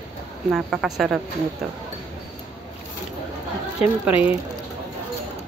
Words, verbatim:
Napakasarap nito. At syempre,